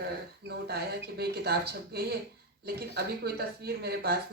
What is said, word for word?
note आया कि भाई किताब छप गई है, लेकिन अभी कोई तस्वीर मेरे पास